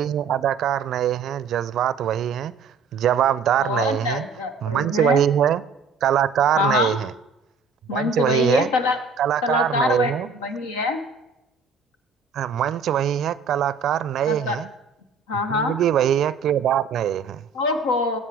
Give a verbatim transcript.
हैं, अदाकार नए हैं, जज्बात वही हैं, जवाबदार नए हैं, मंच वही है, कलाकार हाँ नए हाँ हैं। मंच मंच वही वही है, है, कला कलाकार कलाकार नए वही हैं। वही है। हाँ, मंच वही है, कलाकार नए कला हैं, हाँ हाँ जिंदगी वही है, किरदार नए हैं। ओहो।